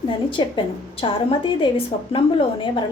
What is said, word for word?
నని చెప్పెను. చారుమతీదేవి స్వప్నంబులోనే వరల